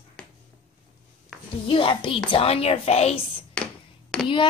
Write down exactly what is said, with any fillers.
Do you have pizza on your face? Do you have